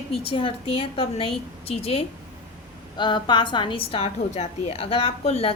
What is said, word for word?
पीछे हटती हैं तब नई चीज़ें पास आनी स्टार्ट हो जाती है। अगर आपको लग